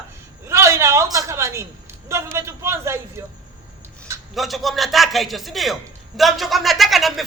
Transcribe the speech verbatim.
Roho inawauma kama nini? Ndio vimetuponza hivyo. Ndio mchokuwa mnataka hicho, si ndio? Ndio mchokuwa mnataka na